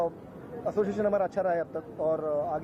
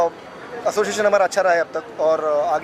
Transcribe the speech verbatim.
association हमारा अच्छा रहा है अब तक और आगे